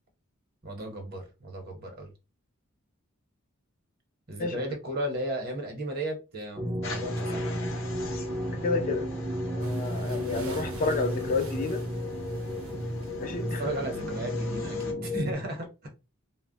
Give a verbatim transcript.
موضوع جبار، موضوع جبار قوي. ذكريات الكوره اللي هي الايام القديمه ديت آه، موضوع مش سهل. كده كده آه، يعني اروح اتفرج على ذكريات جديده. ماشي. اتفرج على ذكريات جديده اكيد.